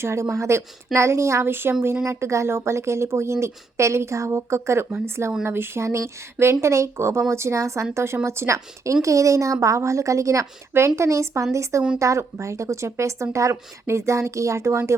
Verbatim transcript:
వచ్చాడు మహాదేవ్. నళిని ఆ విషయం విననట్టుగా లోపలికి వెళ్ళిపోయింది. తెలివిగా ఒక్కొక్కరు మనసులో ఉన్న విషయాన్ని వెంటనే కోపం వచ్చినా, సంతోషం వచ్చినా, ఇంకేదైనా భావాలు కలిగినా వెంటనే స్పందిస్తూ ఉంటారు, బయటకు చెప్పేస్తుంటారు. నిజానికి అటువంటి